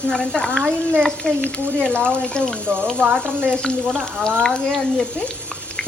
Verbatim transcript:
అంటే ఆయిల్ వేస్తే ఈ పూరి ఎలా అయితే ఉందో వాటర్లో వేసింది కూడా అలాగే అని చెప్పి